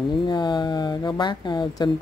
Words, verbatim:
những uh, các bác uh, chân